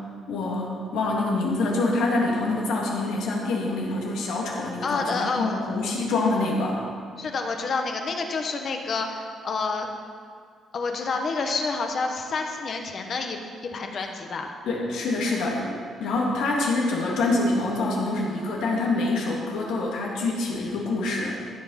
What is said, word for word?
我忘了那个名字了，就是他在里头那个造型有点像电影里头就是小丑的那个造型，啊呃无西装的那个。是的，我知道那个，那个就是那个呃呃，我知道那个是好像三四年前的一一盘专辑吧。对，是的，是的。然后他其实整个专辑里头造型都是一个，但是他每一首歌都有他具体的一个故事。